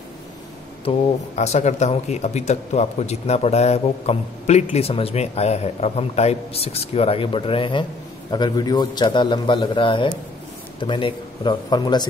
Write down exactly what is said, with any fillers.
तो आशा करता हूँ कि अभी तक तो आपको जितना पढ़ाया है वो कम्प्लीटली समझ में आया है। अब हम टाइप सिक्स की ओर आगे बढ़ रहे हैं। अगर वीडियो ज़्यादा लंबा लग रहा है तो मैंने एक फार्मूला